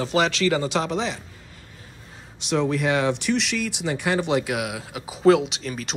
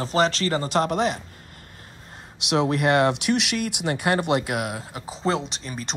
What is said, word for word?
a flat sheet on the top of that. So we have two sheets and then kind of like a, a quilt in between.